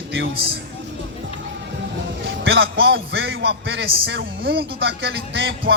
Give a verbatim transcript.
Deus, pela qual veio a perecer o mundo daquele tempo,